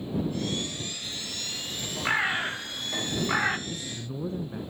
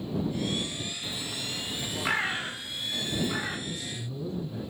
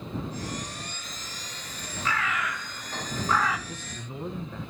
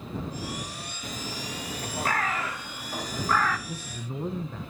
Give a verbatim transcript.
This is the northern back.